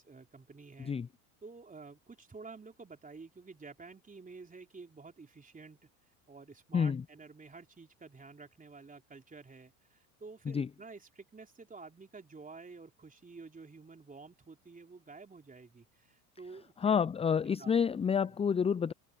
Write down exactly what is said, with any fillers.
Company है। जी। तो अ, कुछ थोड़ा हम लोग को बताइए, क्योंकि जापान की इमेज है कि एक बहुत इफ़िशिएंट और स्मार्ट हुँ। मैनर में हर चीज़ का ध्यान रखने वाला कल्चर है। तो फिर जी। इतना स्ट्रिक्टनेस से तो आदमी का जॉय और खुशी और जो ह्यूमन वार्म्थ होती है वो गायब हो जाएगी। तो क्या हाँ, अ, जी हाँ। इसमें मैं आपको ज़रूर बता